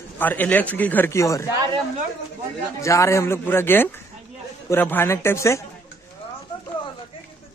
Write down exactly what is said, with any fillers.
और एलेक्स के घर की ओर जा रहे हम लोग पूरा गैंग, पूरा भयानक टाइप से।